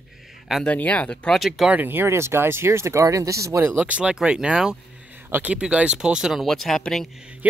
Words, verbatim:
And then, yeah, the project garden. Here it is, guys. Here's the garden. This is what it looks like right now. I'll keep you guys posted on what's happening. Here